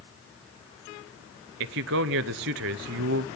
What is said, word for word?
If you go near the suitors, you will